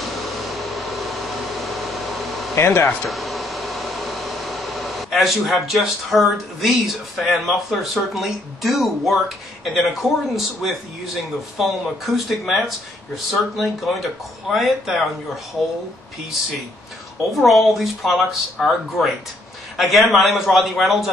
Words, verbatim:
and after. As you have just heard, these fan mufflers certainly do work, and in accordance with using the foam acoustic mats, you're certainly going to quiet down your whole P C. Overall, these products are great. Again, my name is Rodney Reynolds.